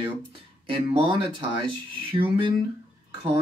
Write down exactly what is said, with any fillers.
and monetize human content